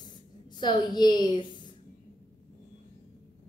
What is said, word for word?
So yes.